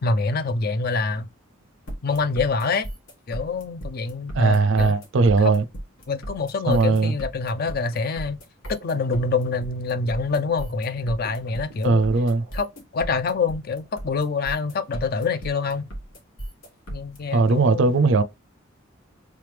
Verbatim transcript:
màu đen nó thuộc dạng gọi là mong manh dễ vỡ ấy, kiểu thuộc dạng À, ờ, kiểu à tôi hiểu không. rồi. Và có một số Xong người kiểu rồi. khi gặp trường hợp đó là sẽ tức lên đùng đùng đùng đùng làm, làm giận lên đúng không, còn mẹ thì ngược lại, mẹ nó kiểu Ừ đúng rồi. khóc quá trời khóc luôn, kiểu khóc bù lu bù la luôn, khóc đợi tự tử này kia luôn không. Nghe, nghe Ờ đúng rồi, cũng tôi cũng hiểu.